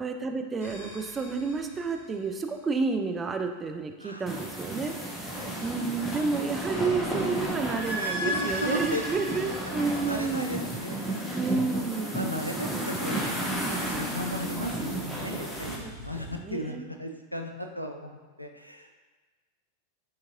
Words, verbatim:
ぱい食べて、あの、ご馳走になりましたっていうすごくいい意味があるっていう風に聞いたんですよね。うーん、でもやはりそれにはなれないですよね。うーん。うーん。そうですよね。